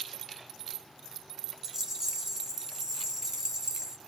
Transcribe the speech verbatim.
(no speech)